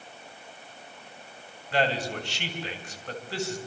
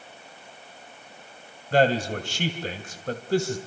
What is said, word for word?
That is what she thinks, but this is